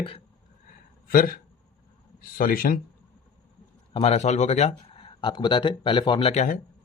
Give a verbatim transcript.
फिर सॉल्यूशन हमारा सॉल्व होगा। क्या आपको बताए थे, पहले फॉर्मूला क्या है,